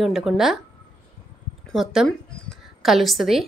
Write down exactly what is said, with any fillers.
ఉండకుండా మొత్తం కలుస్తుంది.